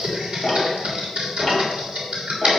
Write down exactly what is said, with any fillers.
(no speech)